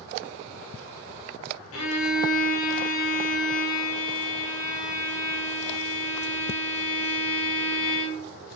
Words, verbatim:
(no speech)